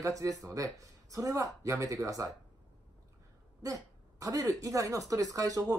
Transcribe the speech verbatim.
がちですので、それはやめてください。で、食べる以外のストレス解消法